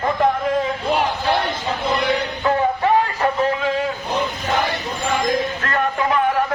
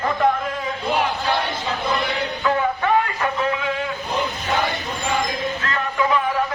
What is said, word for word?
সকলে